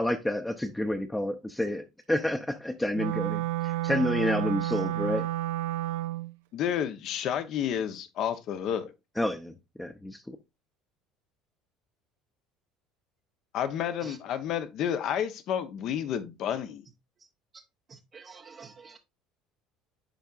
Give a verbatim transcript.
I like that. That's a good way to call it, to say it. Diamond coating. ten million albums sold, right? Dude, Shaggy is off the hook. Hell yeah. Yeah, he's cool. I've met him. I've met, dude, I smoked weed with Bunny.